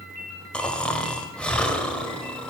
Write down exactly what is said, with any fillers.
(no speech)